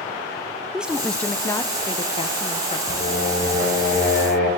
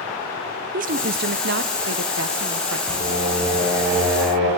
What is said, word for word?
Use an instrument now to play the track.